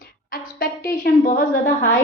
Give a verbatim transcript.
expectation बहुत ज़्यादा high